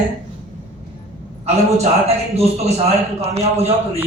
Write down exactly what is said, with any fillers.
अगर वो चाहता है कि दोस्तों के सहारे तुम कामयाब हो जाओ तो नहीं